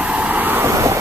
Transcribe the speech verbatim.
(no speech)